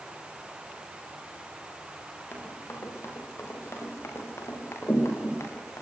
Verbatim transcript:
(no speech)